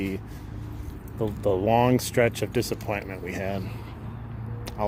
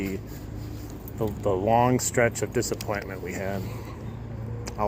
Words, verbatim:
the, the long stretch of disappointment we had.